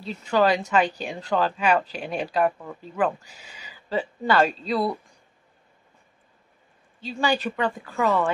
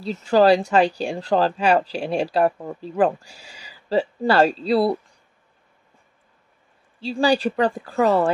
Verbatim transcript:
you'd try and take it and try and pouch it and it'd go horribly wrong. But no, you're, you've made your brother cry.